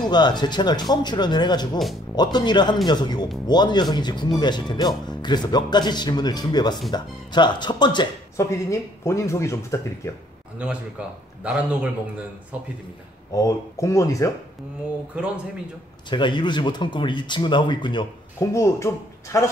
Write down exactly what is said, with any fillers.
가 제 채널 처음 출연을 해가지고 어떤 일을 하는 녀석이고 뭐하는 녀석인지 궁금해하실 텐데요. 그래서 몇 가지 질문을 준비해봤습니다. 자, 첫 번째, 서피디님 본인 소개 좀 부탁드릴게요. 안녕하십니까, 나랏녹을 먹는 서피디입니다. 어, 공무원이세요? 뭐 그런 셈이죠. 제가 이루지 못한 꿈을 이 친구는 하고 있군요. 공부 좀 잘하시